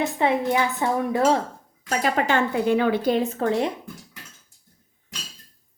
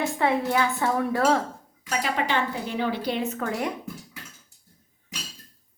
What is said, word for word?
ಕೇಳಿಸ್ತಾ ಇದೆಯಾ ಸೌಂಡು? ಪಟ ಪಟ ಅಂತ ಇದೆ ನೋಡಿ, ಕೇಳಿಸ್ಕೊಳ್ಳಿ.